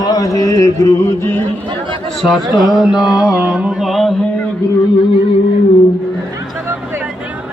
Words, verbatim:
Waheguru ji Satnam Waheguru.